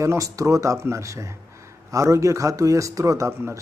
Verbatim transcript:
એનો સ્ત્રોત આપનાર છે. આરોગ્ય ખાતું એ સ્ત્રોત આપનાર